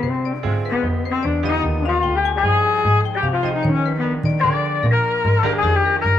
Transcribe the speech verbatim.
(no speech)